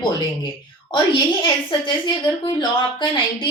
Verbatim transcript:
बोलेंगे। और यही एज सच है, अगर कोई लॉ आपका नाइनटीन